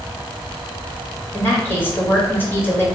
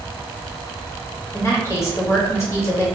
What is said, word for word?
In that case, the work must be delivered